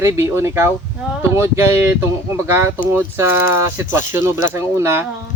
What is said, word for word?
Tribion ikaw. Oh. Tungod kay tung kumbaga tungod sa sitwasyon mo blas ang una. Oh.